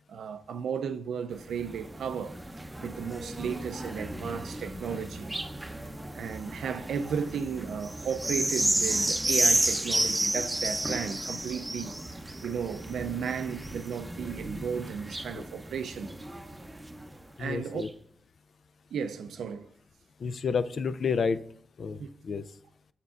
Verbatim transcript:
uh, a modern world of railway power with the most latest and advanced technology, and have everything uh, operated with A I technology. That's their plan completely, you know, where man will not be involved in this kind of operation. And Yes, yes. oh, yes, I'm sorry. Yes, you're absolutely right. Uh, yes.